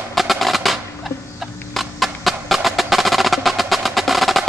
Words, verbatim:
(no speech)